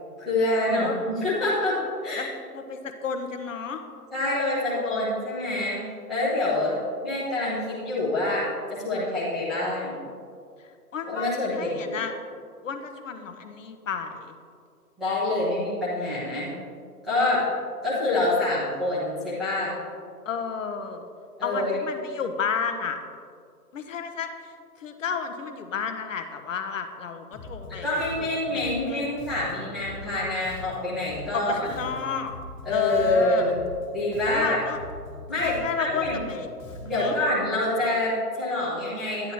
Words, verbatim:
เพื่อเนาะ แล้วเราไปสกลกันเนาะใช่เราไปสกลใช่ไหมแล้วเดี๋ยวแม่กำลังคิดอยู่ว่าจะชวนใครไปบ้างอ้วนว่าว่าชวนใครถ้าอย่างนั้นอะอ้วนก็ชวนน้องอันนี้ไปได้เลยไม่มีปัญหาก็ก็คือเราสามคนใช่ป่ะเออเอเอาวันที่มันไม่ออยู่บ้านอ่ะไม่ใช่ไม่ใช่คือก็เอาวันที่มันอยู่บ้านนั่นแหละแต่ว่าแบบเราก็โทรไปก็ไม่ไม่เน้นเน้นสามีนางพานางออกไปไหนก็ออกไปข้างนอกเอเอออดีบ้าแล้วเราก็ไม่ใช่แล้วเราก็ไม่จะไปเดี๋ยวหืมก่อนเราจะฉลองยังไง